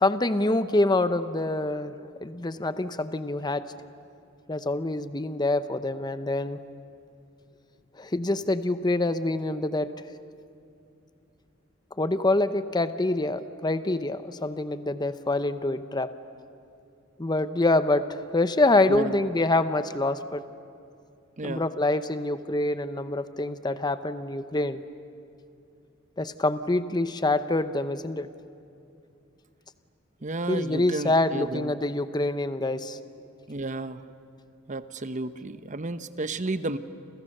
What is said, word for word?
Something new came out of the. It is nothing. Something new hatched. It has always been there for them, and then it's just that Ukraine has been under that, what do you call, like a criteria, criteria or something like that. They fall into a trap. But yeah, but Russia, I don't think they have much loss. But Yeah. number of lives in Ukraine and number of things that happened in Ukraine has completely shattered them, isn't it? Yeah, Feels you very can sad say looking at that. the Ukrainian guys. Yeah, absolutely. I mean, especially the